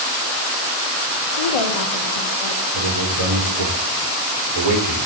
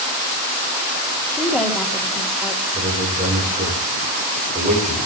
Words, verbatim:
Hindi bahasa besar. Arabic dance is awakening.